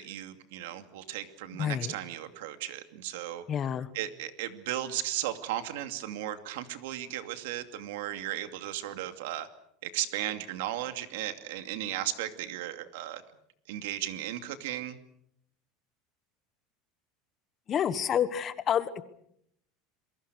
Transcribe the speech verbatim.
you, you know, will take from the next Right. time you approach it. And so Yeah. it it, it builds self-confidence. The more comfortable you get with it, the more you're able to sort of uh, expand your knowledge in, in any aspect that you're uh, engaging in cooking. Yeah. So, um,